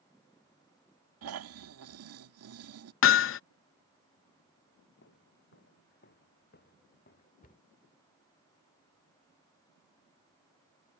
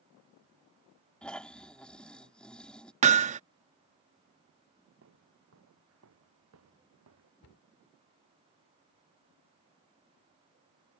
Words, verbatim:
(no speech)